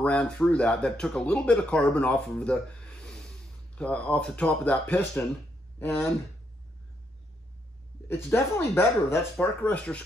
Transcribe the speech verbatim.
ran through that, that took a little bit of carbon off of the, uh, off the top of that piston, and it's definitely better. That spark arrestor